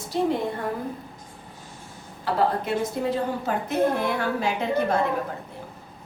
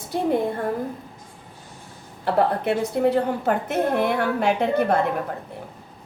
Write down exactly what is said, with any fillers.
Chemistry में हम अब केमिस्ट्री में जो हम पढ़ते हैं हम मैटर के बारे में पढ़ते हैं।